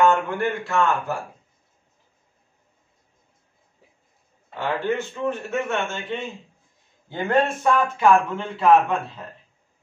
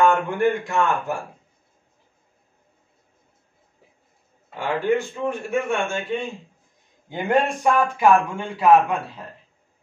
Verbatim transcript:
carbonyl carbon. Uh, dear students, इधर ध्यान दें कि ये मेरे साथ carbonyl carbon है.